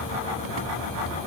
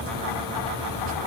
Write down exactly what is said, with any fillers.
(no speech)